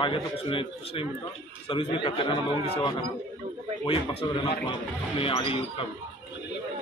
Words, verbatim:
आगे तो कुछ नहीं कुछ नहीं मिलता। सर्विस भी करते रहना, लोगों की सेवा करना, वही मकसद रहना अपने आगे यूथ का भी।